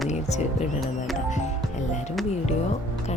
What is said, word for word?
മേടിച്ച് ഇടണം കേട്ടോ. എല്ലാവരും വീഡിയോ